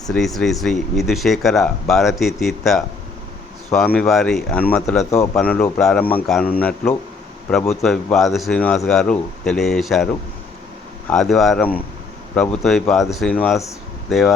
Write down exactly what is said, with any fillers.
శ్రీ శ్రీ శ్రీ విధుశేఖర భారతీ తీర్థ స్వామివారి అనుమతులతో పనులు ప్రారంభం కానున్నట్లు ప్రభుత్వ విప్ ఆది శ్రీనివాస్ గారు తెలియజేశారు. ఆదివారం ప్రభుత్వ విప్ ఆది శ్రీనివాస్ దేవ